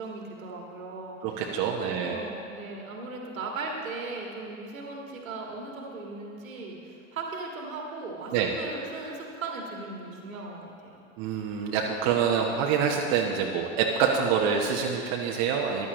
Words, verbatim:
걱정이 되더라고요. 그렇겠죠. 네. 그래서 네 아무래도 나갈 때 좀 미세먼지가 어느 정도 있는지 확인을 좀 하고 네. 마스크를 쓰는 습관을 들이는 게 중요한 것 같아요. 음 약간 그러면은 확인하실 때는 이제 뭐 앱 같은 거를 쓰시는 편이세요? 아니면